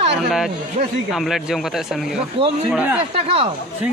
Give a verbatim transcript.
omelette जम कते सन